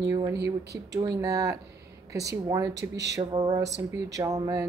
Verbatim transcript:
you, and he would keep doing that because he wanted to be chivalrous and be a gentleman.